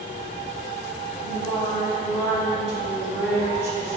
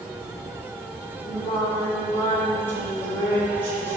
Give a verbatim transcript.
One, one, two,